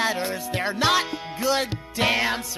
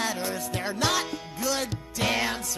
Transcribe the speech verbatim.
They're not good dancers.